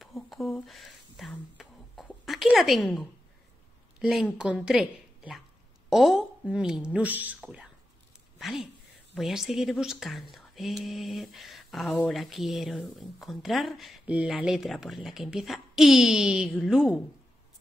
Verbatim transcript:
tampoco, tampoco. Aquí la tengo. La encontré, la O minúscula. ¿Vale? Voy a seguir buscando. A ver, ahora quiero encontrar la letra por la que empieza iglú.